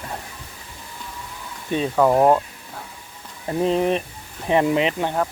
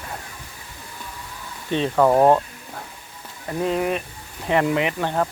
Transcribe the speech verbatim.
ที่เขาอันนี้แฮนด์เมดนะครับ